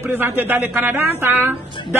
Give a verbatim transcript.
Présenté dans le Canada, ça.